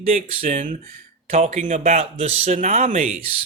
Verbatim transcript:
Dixon talking about the tsunamis.